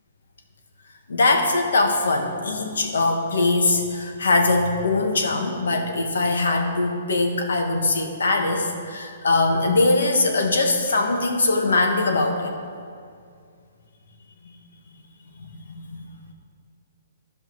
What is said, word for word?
That's a tough one. Each uh, place has its own charm, but if I had to pick, I would say Paris. Um, there is uh, just something so romantic about it.